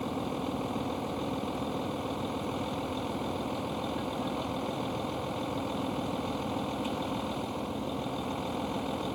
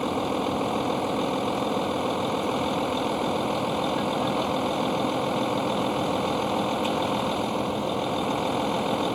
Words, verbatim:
(no speech)